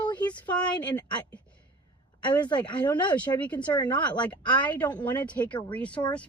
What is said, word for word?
oh, he's fine. And I, I was like, I don't know, should I be concerned or not? Like, I don't want to take a resource